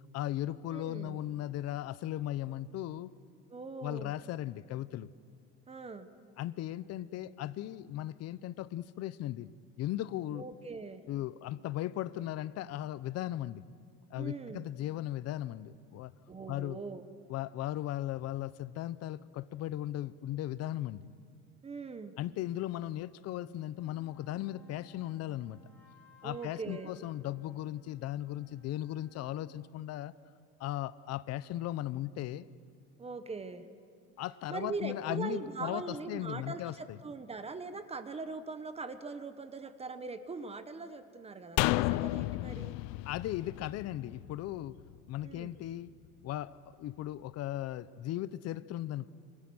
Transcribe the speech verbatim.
ఆ ఎరుపులోన హ్మ్. ఉన్నదిరా అసలుమయమంటూ వాళ్ళు ఓహ్! రాసారండి కవితలు. ఆ! అంటే ఏంటంటే, అది మనకేంటంటే ఒక ఇన్‌స్పిరేషన్ అండి. ఎందుకు ఓకే. ఉ అంత భయపడుతున్నారంటే ఆ విధానమండి. ఆ హ్మ్. వ్యక్తిగత జీవన విధానమండి. వా వారు ఓహో! వా వారు వాళ్ళ వాళ్ళ సిద్ధాంతాలకు కట్టుబడి ఉండే ఉండే విధానమండి. హ్మ్. అంటే ఇందులో మనం నేర్చుకోవాల్సిందంటే మనం ఒక దాని మీద ప్యాషన్ ఉండాలనమాట. ఆ ఓకే. ప్యాషన్ కోసం డబ్బు గురించి, దాని గురించి, దేని గురించి ఆలోచించకుండా ఆహ్, ఆ ప్యాషన్‌లో మనముంటే ఓకే. ఆ మరి తర్వాత మీరు మీరెక్కువగా అన్నీ ఈ భావాల్ని తర్వాతొస్తాయండి. మనకే మాటలతో వస్తాయి. చెప్తూ ఉంటారా? లేదా కథల రూపంలో, కవిత్వాల రూపంతో చెప్తారా? మీరెక్కువ మాటల్లో చెప్తున్నారు గదా! మరి అసలదేంటి మరి? అదే ఇది కథేనండి. ఇప్పుడు హ్మ్. మనకేంటి వా ఇప్పుడు ఒక జీవిత చరిత్ర ఉందనుకో